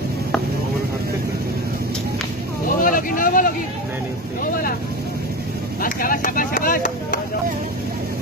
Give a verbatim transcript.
बोलोगी ना बोलोगी? नहीं नहीं। शाबाश शाबाश शाबाश।